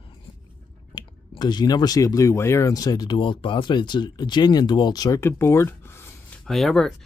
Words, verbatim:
because you never see a blue wire inside the DeWalt battery. It's a, a genuine DeWalt circuit board. However,